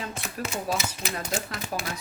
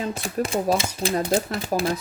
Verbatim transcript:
un petit peu pour voir si on a d'autres informations.